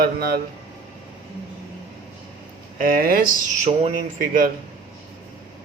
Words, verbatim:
Kernel as shown in figure.